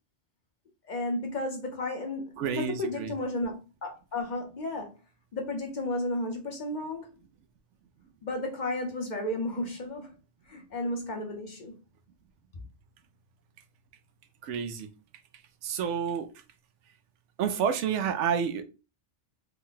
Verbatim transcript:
And because the client, because the Crazy, predictor crazy. wasn't a, a, a hun- yeah, the predictor wasn't a hundred percent wrong, but the client was very emotional, and was kind of an issue. Crazy. So unfortunately, I, I